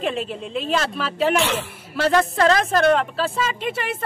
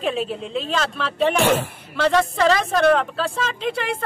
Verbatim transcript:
केले गेलेले, ही आत्महत्या नाही. माझा सरळ सरळ कसा अठ्ठेचाळीस